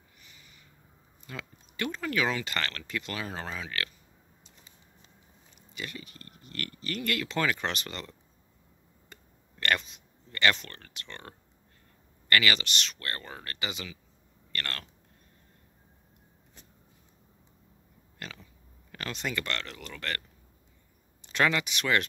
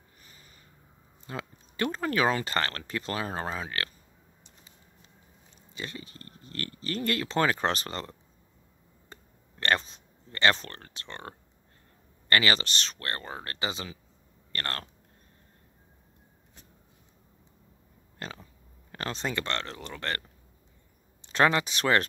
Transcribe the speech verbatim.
Now, do it on your own time when people aren't around you. Just, you, you can get your point across without F, F words or any other swear word. It doesn't, you know, you know, you know, think about it a little bit. Try not to swear as